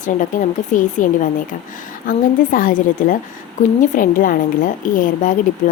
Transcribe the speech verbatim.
ആക്സിഡൻ്റൊക്കെ നമുക്ക് ഫേസ് ചെയ്യേണ്ടി വന്നേക്കാം. അങ്ങനത്തെ സാഹചര്യത്തിൽ കുഞ്ഞ് ഫ്രണ്ടിലാണെങ്കിൽ ഈ എയർ ബാഗ് ഡിപ്ലോ